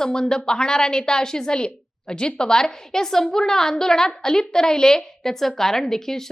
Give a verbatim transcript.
संबंध पाहणारा नेता अशी झाली. अजित पवार या संपूर्ण आंदोलनात अलिप्त राहिले. त्याचं कारण देखील